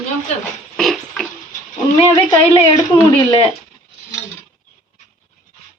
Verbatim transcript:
உண்மையாவே கையில எடுக்க முடியல.